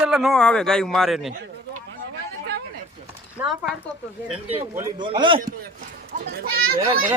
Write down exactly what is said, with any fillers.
એટલે નો આવે ગાયું મારે ને ના પાડતો તો